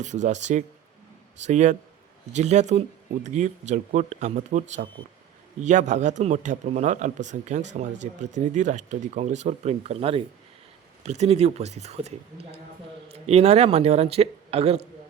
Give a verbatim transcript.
सुजात शेख सय्यद जिल्ह्यातून उदगीर जळकोट अहमदपूर चाकूर या भागातून मोठ्या प्रमाणावर अल्पसंख्याक समाजाचे प्रतिनिधी राष्ट्रवादी काँग्रेसवर प्रेम करणारे प्रतिनिधी उपस्थित होते। येणाऱ्या मान्यवरांचे आगर